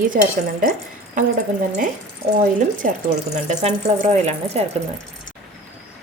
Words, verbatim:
ഈ ചേർക്കുന്നുണ്ട്. അതോടൊപ്പം തന്നെ ഓയിലും ചേർത്ത് കൊടുക്കുന്നുണ്ട്. സൺഫ്ലവർ ഓയിലാണ് ചേർക്കുന്നത്.